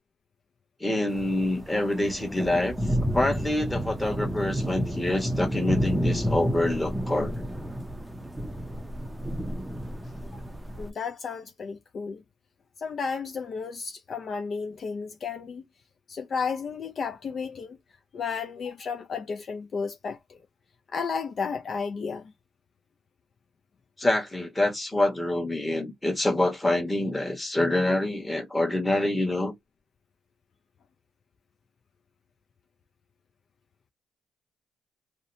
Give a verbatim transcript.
in everyday city life. Apparently, the photographer spent years documenting this overlooked corner. That sounds pretty cool. Sometimes the most uh, mundane things can be surprisingly captivating when viewed from a different perspective. I like that idea. Exactly, that's what drew me in. It's about finding the extraordinary and ordinary, you know.